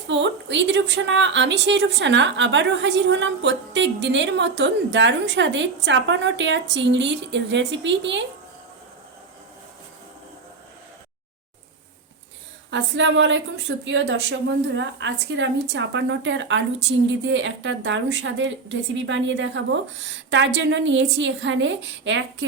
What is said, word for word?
Food with Rupsana, আমি সেই রূপসানা আবারও হাজির হলাম প্রত্যেক দিনের মতন দারুণ স্বাদের চাপানোটিয়া চিংড়ির রেসিপি নিয়ে। আসসালামু আলাইকুম সুপ্রিয় দর্শক বন্ধুরা, আজকের আমি চাপানোটিয়ার আলু চিংড়ি দিয়ে একটা দারুণ স্বাদের রেসিপি বানিয়ে দেখাবো। তার জন্য নিয়েছি এখানে এক